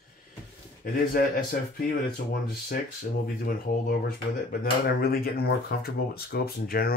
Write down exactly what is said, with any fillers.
It is at S F P, but it's a one to six, and we'll be doing holdovers with it. But now that I'm really getting more comfortable with scopes in general,